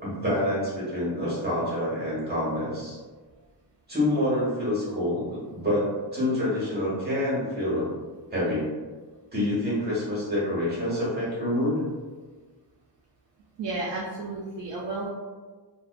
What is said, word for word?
a balance between nostalgia and calmness. Too modern feels cold, but too traditional can feel heavy. Do you think Christmas decorations affect your mood? Yeah, absolutely. A well